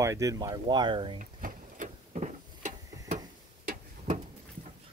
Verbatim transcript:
I did my wiring.